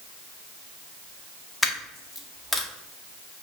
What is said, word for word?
(no speech)